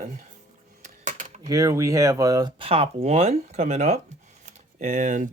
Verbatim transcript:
Here we have a pop one coming up, and